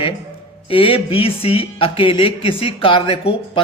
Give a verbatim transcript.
A B C अकेले किसी कार्य को